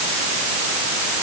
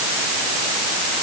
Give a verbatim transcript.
(no speech)